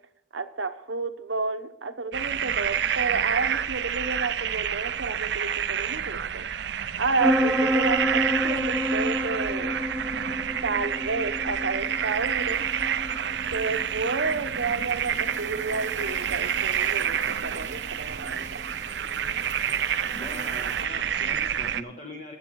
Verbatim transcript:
hasta fútbol, absolutamente todo. Pero ahora mismo yo tengo la comunidad que la gente dice que no me gusta. Ahora, tal vez acá en Estados Unidos se puede que haya la posibilidad de que el segundo no terminar